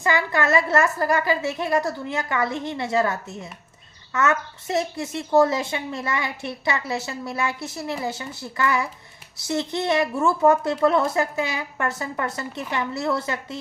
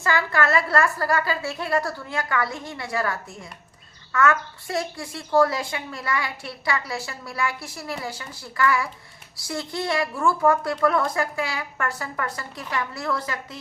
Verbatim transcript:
इंसान काला ग्लास लगाकर देखेगा तो दुनिया काली ही नज़र आती है। आपसे किसी को लेसन मिला है, ठीक ठाक लेसन मिला है, किसी ने लेसन सीखा है, सीखी है। ग्रुप ऑफ पीपल हो सकते हैं, पर्सन पर्सन की फैमिली हो सकती है।